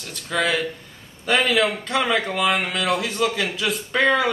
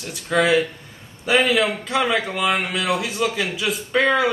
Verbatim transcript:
It's great. Then, you know, kind of make a line in the middle. He's looking just barely